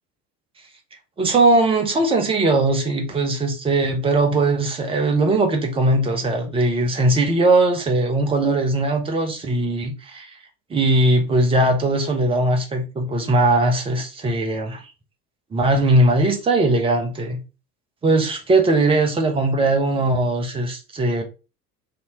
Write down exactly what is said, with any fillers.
Pues son, son sencillos y pues este, pero pues eh, lo mismo que te comento, o sea, de sencillos, eh, un colores neutros y, y pues ya todo eso le da un aspecto pues más, este, más minimalista y elegante. Pues, ¿qué te diré? Solo compré unos, este,